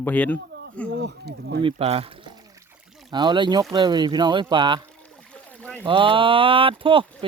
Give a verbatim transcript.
บ่เห็นไม่มีปลาเอาแล้วยกเลยพี่น้องเอ้ยปลาอ๋อโธ่